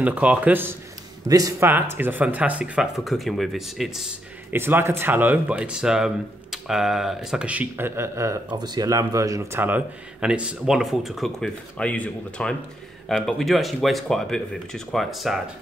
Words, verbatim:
the carcass. This fat is a fantastic fat for cooking with. It's it's it's like a tallow, but it's um, uh, it's like a sheep, uh, uh, obviously a lamb version of tallow, and it's wonderful to cook with. I use it all the time, uh, but we do actually waste quite a bit of it, which is quite sad.